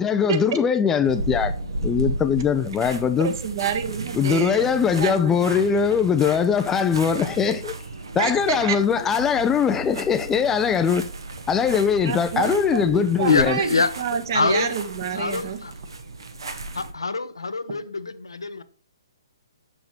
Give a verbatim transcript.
Ya godur kuenya lu tiak. Itu kebetulan banget godur. Godur aja baca bori lu, godur aja pan bori. Tak ada apa, ala garul, ala garul, ala the way you talk. Arul is a good dude. Yeah. Harun, Harun, the good man.